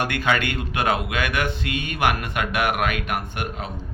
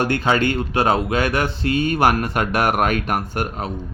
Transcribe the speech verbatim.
ਦੀ ਖਾੜੀ ਉੱਤਰ ਆਊਗਾ ਇਹਦਾ ਸੀ वन ਸਾਡਾ ਰਾਈਟ ਆਨਸਰ ਆਊ।